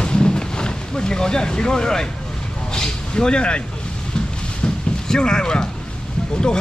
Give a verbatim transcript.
乜情況啫？情況出嚟，情況出嚟，燒奶喎，好多。